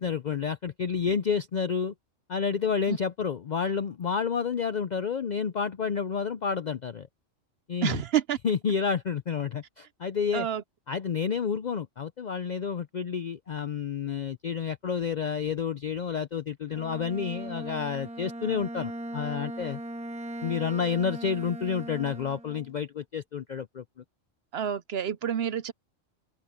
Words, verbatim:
చేస్తున్నారనుకోండి, అక్కడికెళ్ళి ఏం చేస్తున్నారు అని అడిగితే వాళ్ళేం హ్మ్. చెప్పరు. వాళ్ళు వాళ్ళు మాత్రం జాగ్రత్తగుంటారు. నేను పాట పాడినప్పుడు మాత్రం పాడొద్దంటారు. ఈ ఇలా ఉంటుందనమాట. అయితే ఏ ఓహ్! అయితే నేనేమి ఊరుకోను. కాపోతే వాళ్ళనేదో ఒకటి వెళ్ళి ఆహ్, హ్మ్, చేయడం ఎక్కడో దగ్గర ఏదో ఒకటి చేయడం, లేకపోతే తిట్లు తినడం అవన్నీ ఇగా చేస్తూనే ఉంటాను. ఆహ్, అంటే మీరన్న ఇన్నర్ చైల్డ్ ఉంటూనే ఉంటాడు నాకు లోపల నుంచి బయటకొచ్చేస్తూ ఉంటాడు అప్పుడప్పుడు. ఓకే. ఇప్పుడు మీరు